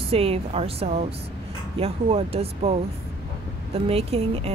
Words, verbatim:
save ourselves. Yahuwah does both the making